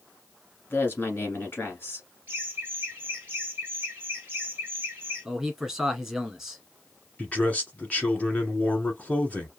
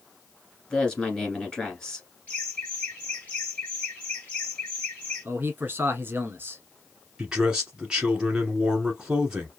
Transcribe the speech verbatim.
There's my name and address. Oh, he foresaw his illness. He dressed the children in warmer clothing.